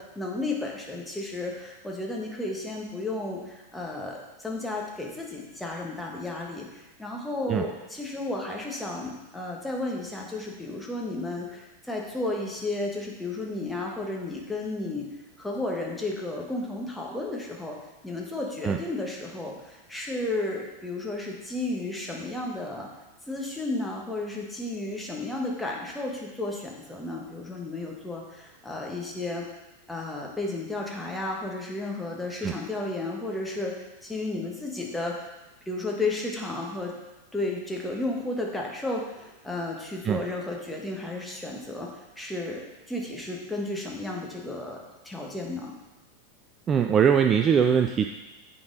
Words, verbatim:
能力本身，其实我觉得你可以先不用呃增加给自己加这么大的压力。然后，嗯其实我还是想呃再问一下，就是比如说你们在做一些，就是比如说你呀、或者你跟你合伙人这个共同讨论的时候，你们做决嗯定的时候是，比如说是基于什么样的资讯呢，或者是基于什么样的感受去做选择呢？比如说你们有做呃一些呃背景调查呀，或者是任何的市场调研，或者是基于你们自己的，比如说对市场和对这个用户的感受，呃去做嗯。任何决定还是选择，是具体是根据什么样的这个条件呢？嗯，我认为您这个问题